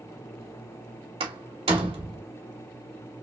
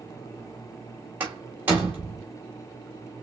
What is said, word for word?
(no speech)